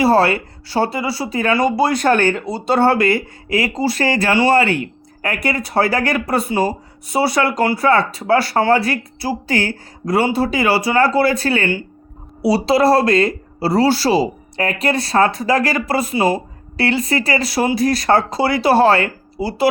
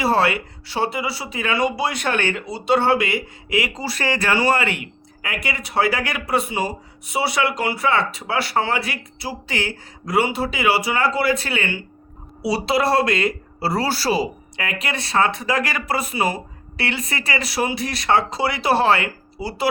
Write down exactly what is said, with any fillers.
হয় সতেরোশো তিরানব্বই সালের উত্তর হবে একুশে জানুয়ারি। একের ছয় দাগের প্রশ্ন, সোশ্যাল কন্ট্রাক্ট বা সামাজিক চুক্তি গ্রন্থটি রচনা করেছিলেন, উত্তর হবে রুশো। একের সাত দাগের প্রশ্ন, টিলসিটের সন্ধি স্বাক্ষরিত হয়, উত্তর